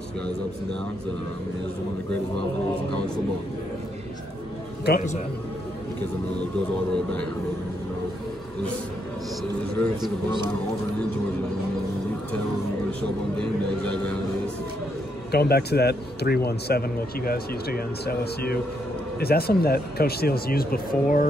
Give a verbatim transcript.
This guy's ups and downs. Uh, I mean, he's one of the greatest rivalries in college football. Got is that? Because I mean, it goes all the way back. I mean, you know, it's it's very through the bloodline of Auburn and Georgia. I mean, you can tell you're going to show up on game day exactly how it is. Going back to that three one seven look you guys used against L S U, is that something that Coach Steele's used before?